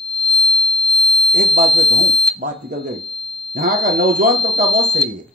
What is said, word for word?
एक बात मैं कहूं, बात निकल गई। यहाँ का नौजवान तबका बहुत सही है,